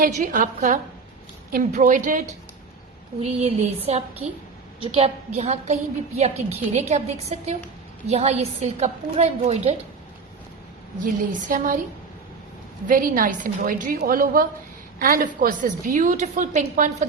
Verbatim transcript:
है जी आपका एम्ब्रॉयडर्ड पूरी ये लेस है आपकी, जो कि आप यहाँ कहीं भी ये आपके घेरे के आप देख सकते हो। यहाँ ये सिल्क का पूरा एम्ब्रॉयडर्ड ये लेस है हमारी, very nice embroidery all over, end of course this beautiful pink one for